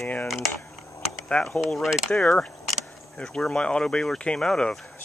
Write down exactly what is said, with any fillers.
And that hole right there is where my auto baler came out of.